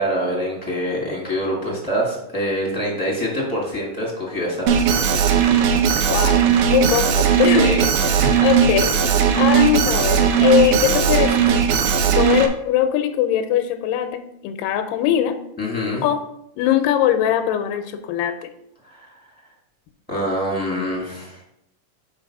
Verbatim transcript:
A ver en qué, en qué grupo estás. Eh, el treinta y siete por ciento escogió esa. Ok. Ah, entonces, eh, ¿qué prefieres? ¿Comer brócoli cubierto de chocolate en cada comida Ujú. o nunca volver a probar el chocolate? Am,